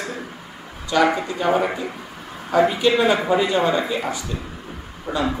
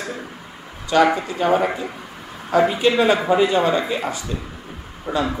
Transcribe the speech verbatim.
চা খেতে যাওয়ার আগে আর বিকেলবেলা ঘরে যাওয়ার আগে আসতেন প্রণাম